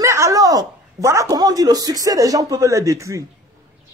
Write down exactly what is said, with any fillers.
Mais alors, voilà comment on dit le succès des gens peuvent les détruire.